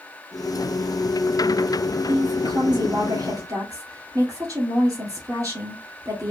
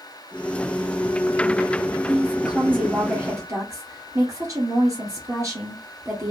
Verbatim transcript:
These clumsy loggerhead ducks make such a noise and splashing that the